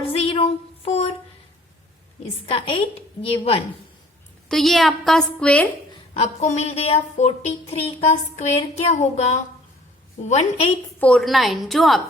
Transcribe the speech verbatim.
Zero four, इसका eight, ये one. तो ये आपका स्क्वायर आपको मिल गया। फोर्टी थ्री का स्क्वायर क्या होगा? वन एट फोर नाइन, जो आप